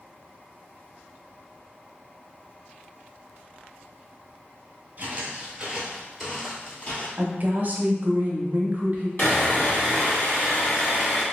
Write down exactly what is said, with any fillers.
A ghastly grey wrinkled head